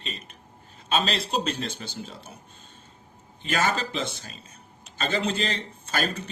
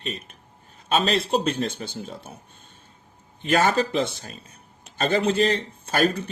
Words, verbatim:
Eight. अब मैं इसको बिजनेस में समझाता हूँ। यहाँ पे प्लस साइन है, अगर मुझे फाइव रुपीज